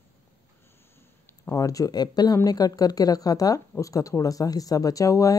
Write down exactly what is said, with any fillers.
और जो एप्पल हमने कट करके रखा था उसका थोड़ा सा हिस्सा बचा हुआ है।